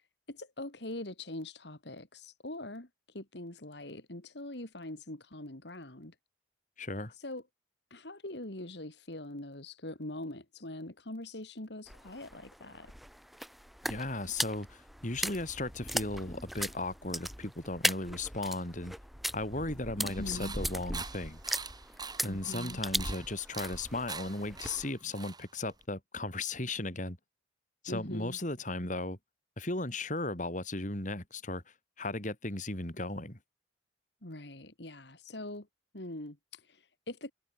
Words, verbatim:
It's okay to change topics or keep things light until you find some common ground. Sure. So, how do you usually feel in those group moments when the conversation goes quiet like that? Yeah, so usually I start to feel a bit awkward if people don't really respond, and I worry that I might have said Hmm. the wrong thing. And Hmm. sometimes I just try to smile and wait to see if someone picks up the conversation again. So Hmm. most of the time, though, I feel unsure about what to do next or how to get things even going. Right. Yeah. So, hmm. if the